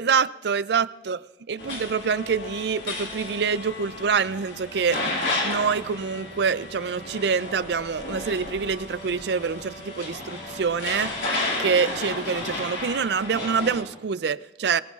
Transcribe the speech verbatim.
Esatto, esatto. E il punto è proprio anche di proprio privilegio culturale, nel senso che noi comunque, diciamo in Occidente, abbiamo una serie di privilegi tra cui ricevere un certo tipo di istruzione che ci educa in un certo modo. Quindi non abbiamo, non abbiamo scuse, cioè